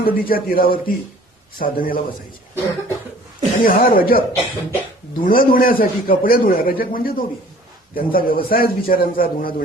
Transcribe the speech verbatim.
नदीच्या तीरावरती साधनेला बसायचे आणि हा रजक धुणं धुण्यासाठी कपडे धुण्या रजक म्हणजे धोबी त्यांचा व्यवसायच बिचाऱ्यांचा धुणं